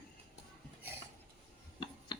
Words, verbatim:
(no speech)